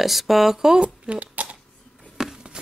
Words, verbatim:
A sparkle.